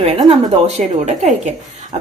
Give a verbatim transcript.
വേണം നമ്മൾ ദോശയുടെ കൂടെ കഴിക്കാൻ.